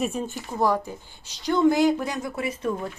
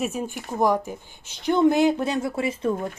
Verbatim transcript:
дезінфікувати. Що ми будемо використовувати?